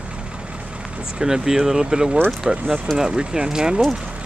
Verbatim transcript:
It's going to be a little bit of work, but nothing that we can't handle.